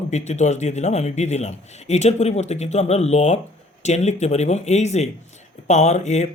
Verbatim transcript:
ভিত্তি দশ দিয়ে দিলাম, আমি বি দিলাম। এইটার পরিবর্তে কিন্তু আমরা লগ টেন লিখতে পারি এবং এই যে পাওয়ার এ